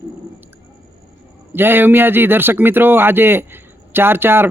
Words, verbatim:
જય ઉમિયાજી દર્શક મિત્રો, આજે ચાર ચાર